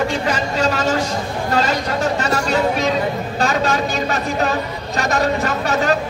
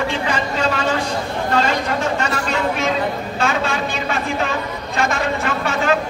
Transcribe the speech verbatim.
প্রান্তীয় মানুষ নড়াইল সদর থানা বিএনপির বারবার নির্বাচিত সাধারণ সম্পাদক